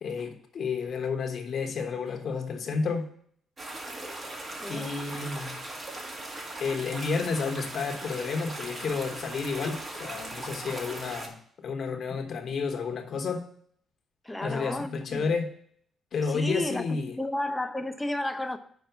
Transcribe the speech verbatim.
eh, y ver algunas iglesias, algunas cosas del centro. Y el, el viernes aún está por veremos, pero yo quiero salir igual. O sea, no sé si hay alguna, alguna reunión entre amigos, alguna cosa. Eso sería Claro, súper chévere. Pero hoy día sí, la sí, cultura la tienes que llevar a conocer.